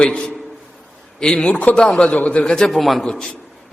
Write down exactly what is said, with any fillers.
হয়েছি। এই মূর্খতা আমরা জগতের কাছে প্রমাণ করছি।